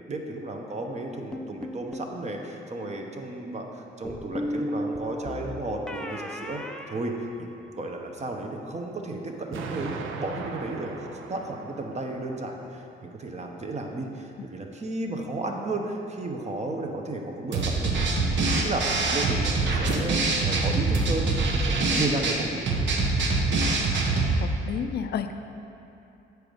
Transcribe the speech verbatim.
Bếp thì lúc nào cũng có mấy thùng thùng mì tôm sẵn này, xong rồi trong và trong tủ lạnh thì lúc nào cũng có chai nước ngọt, rồi trà sữa. Thôi, mình gọi là làm sao đấy mình không có thể tiếp cận những cái bỏ những cái đấy rồi thoát khỏi cái tầm tay đơn giản. Mình có thể làm dễ làm đi, bởi vì là khi mà khó ăn hơn, khi mà khó để có thể có một bữa ăn tức là vô tình sẽ có ý thức hơn người làm được. Ý nha ơi